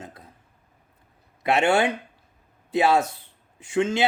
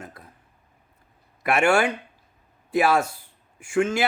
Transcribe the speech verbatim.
नका, कारण त्या शून्य